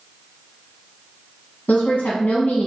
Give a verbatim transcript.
Those words have no meaning